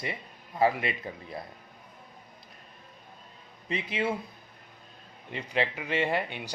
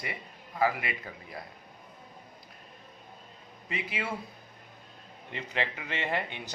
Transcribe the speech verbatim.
से are relate कर लिया है। पी क्यू रिफ्रैक्टेड रे है,